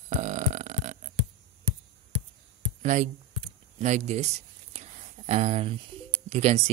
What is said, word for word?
uh, like like this, and you can see